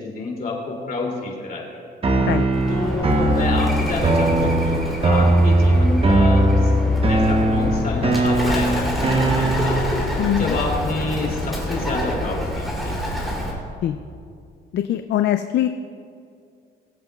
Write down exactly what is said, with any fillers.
देते हैं जो आपको प्राउड फ़ील कराते हैं। राइट। तो मैं आपसे जानना चाहूँगा कि आपके जीवन का ऐस ऐसा कौन-सा लम्हा था या मोमेंट था, जब आपने सबसे ज़्यादा प्राउड फ़ील किया? जी। देखिए ऑनेस्टली